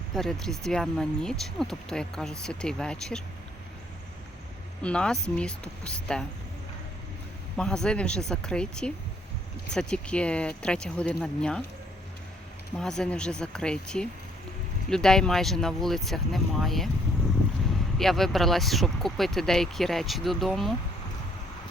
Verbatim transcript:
передріздвяна ніч, ну, тобто, як кажуть, святий вечір. У нас місто пусте. Магазини вже закриті. Це тільки третя година дня. Магазини вже закриті. Людей майже на вулицях немає. Я вибралась, щоб купити деякі речі додому.